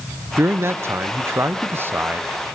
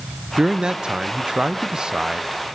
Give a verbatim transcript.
During that time he tried to decide